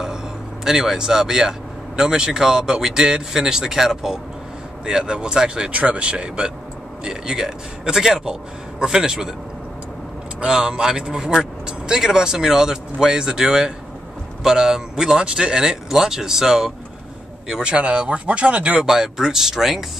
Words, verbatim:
anyways, uh, but yeah, no mission call, but we did finish the catapult. Yeah, that, well, it's actually a trebuchet, but yeah, you get it. It's a catapult. We're finished with it. Um, I mean, we're thinking about some, you know, other ways to do it, but um, we launched it and it launches. So yeah, we're trying to we're we're trying to do it by brute strength.